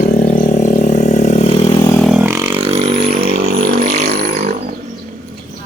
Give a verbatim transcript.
(no speech)